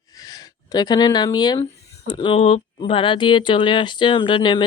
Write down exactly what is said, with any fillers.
তো এখানে নামিয়ে ও ভাড়া দিয়ে চলে আসছে, আমরা নেমে